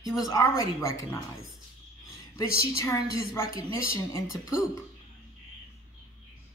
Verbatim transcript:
He was already recognized. But she turned his recognition into poop.